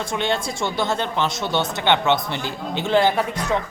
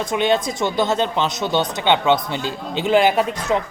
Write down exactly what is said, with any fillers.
চলে যাচ্ছে চোদ্দো হাজার পাঁচশো দশ টাকা অ্যাপ্রক্সিমেটলি। এগুলোর একাধিক স্টক